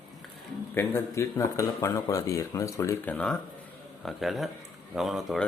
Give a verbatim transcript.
பெண்கள் தீட்டு நாட்களில் பண்ணக்கூடாது, ஏற்கனவே சொல்லியிருக்கேன்னா. அதனால் கவனத்தோடு